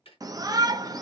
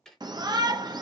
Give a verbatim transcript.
(no speech)